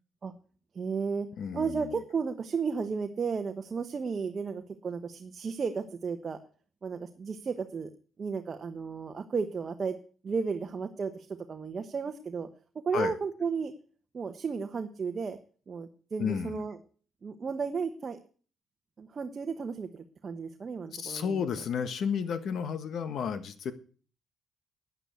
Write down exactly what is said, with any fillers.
あ、へえ。うあ、じゃあ結ん。構なんか趣味始めて、なんかその趣味でなんか結構なんかし私生活というか、ま、なんか実生活になんかあの、悪影響を与えるレベルでハマっちゃうと人とかもいらっしゃいますけど、もうこれははい。本当にもう趣味の範疇で、もう全然そうん。の、も問題ないたい範疇で楽しめてるって感じですかね、今のところで言うと。そうですね、趣味だけのはずが、まあ、実